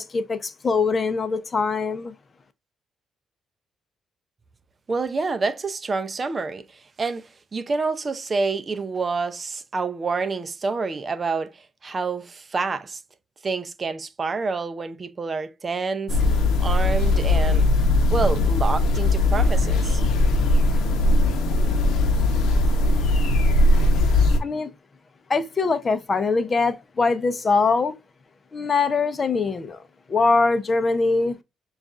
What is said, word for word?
keep exploding all the time. Well, yeah, that's a strong summary. And you can also say it was a warning story about how fast things can spiral when people are tense, armed, and, well, locked into promises. I mean, I feel like I finally get why this all matters. I mean, war, Germany,